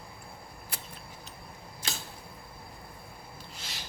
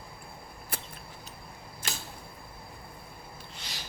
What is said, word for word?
(no speech)